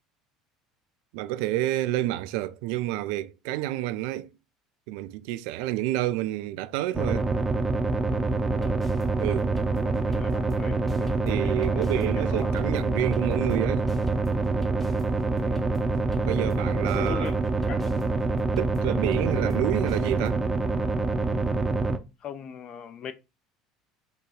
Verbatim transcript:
Bạn có thể lên mạng search, nhưng mà về cá nhân mình ấy thì mình chỉ chia sẻ là những nơi mình đã tới thôi. Ừ, thì bởi vì nó sẽ cảm nhận riêng của mỗi người ấy. Bây giờ bạn là thích là biển hay là núi hay là gì ta? Không, ờ, mình